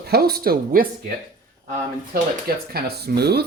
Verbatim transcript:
supposed to whisk it um, until it gets kind of smooth.